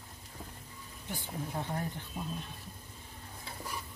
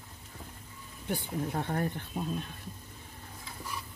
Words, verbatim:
बिस्मिल्लाहिर्रहमानिर्रहीम।